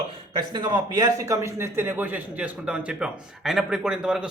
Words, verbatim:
ఖచ్చితంగా మా PRC commission ఇస్తే నెగోషియేషన్ చేసుకుంటామని చెప్పాం. అయినప్పటికీ కూడా ఇంతవరకు